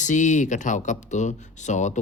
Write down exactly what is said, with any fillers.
c ก็เท่ากับตัวสอตัว